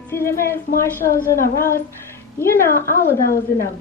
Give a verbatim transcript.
T J Maxx, Marshalls, and a Ross. You know, all of those in a